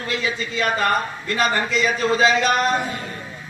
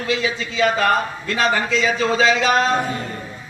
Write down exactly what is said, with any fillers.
यज्ञ किया था, बिना धन के यज्ञ हो जाएगा?